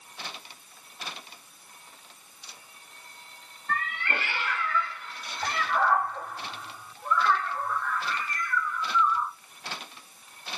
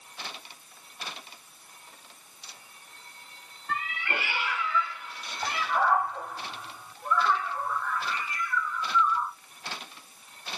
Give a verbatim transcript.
(no speech)